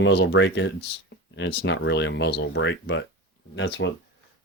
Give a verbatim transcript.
muzzle brake. It's it's not really a muzzle brake, but that's what